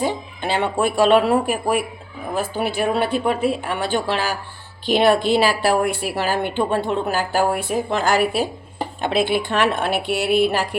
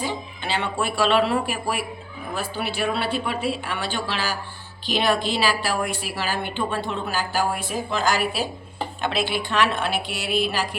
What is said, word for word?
અને આમાં કોઈ કલરનું કે કોઈ વસ્તુની જરૂર નથી પડતી. આમાં જો ઘણા ઘી ઘી નાખતા હોય છે, ઘણા મીઠું પણ થોડુંક નાખતા હોય છે, પણ આ રીતે આપણે એકલી ખાંડ અને કેરી નાખી